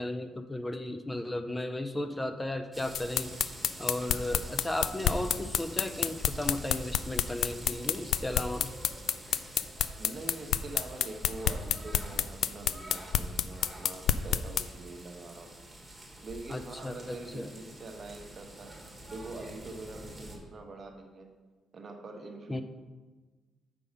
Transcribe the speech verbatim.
रहे तो फिर बड़ी मतलब मैं वही सोच रहा था यार क्या करें। और अच्छा आपने और कुछ सोचा है कहीं छोटा मोटा इन्वेस्टमेंट करने के लिए इसके अलावा? नहीं, इसके अलावा देखो अच्छा अच्छा अलाइन करता है। देखो अभी तो मेरा बिजनेस उतना बड़ा नहीं है है ना, पर इन हम्म,